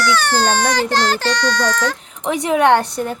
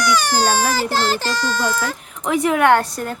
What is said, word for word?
Risk নিলাম না, যেহেতু নদীতে খুব ভয় পাই। ওই যে ওরা আসছে, দেখো